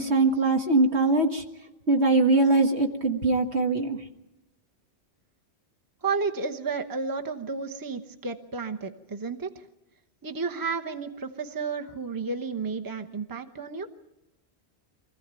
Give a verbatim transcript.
design class in college that I realized it could be a career. College is where a lot of those seeds get planted, isn't it? Did you have any professor who really made an impact on you?